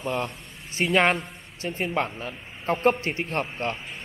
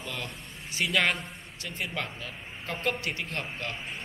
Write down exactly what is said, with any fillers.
uh, xi nhan trên phiên bản uh, cao cấp thì tích hợp uh,